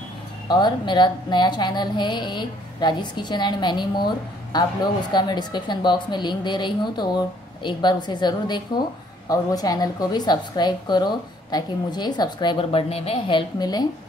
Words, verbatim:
और मेरा नया चैनल है एक राजीज किचन एंड मैनी मोर, आप लोग उसका मैं डिस्क्रिप्शन बॉक्स में लिंक दे रही हूँ, तो वो एक बार उसे ज़रूर देखो और वो चैनल को भी सब्सक्राइब करो ताकि मुझे सब्सक्राइबर बढ़ने में हेल्प मिले।